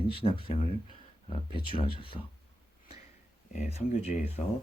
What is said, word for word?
신학생을 배출하셔서 선교지에서